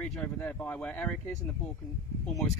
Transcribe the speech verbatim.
Bridge over there by where Eric is, and the ball can almost